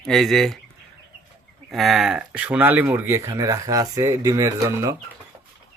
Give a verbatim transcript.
এই যে সোনালী মুরগি এখানে রাখা আছে ডিমের জন্য।